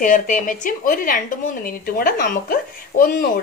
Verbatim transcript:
ചേർത്തേം വെച്ചും ഒരു രണ്ട് മൂന്ന് മിനിറ്റും കൂടെ നമുക്ക് ഒന്നുകൂടെ